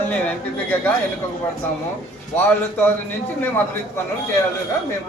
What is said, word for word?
ఎంపీపీగా ఎన్నుకోబడతాము. వాళ్ళతో నుంచి మేము అభివృద్ధి పనులు చేయాలిగా మేము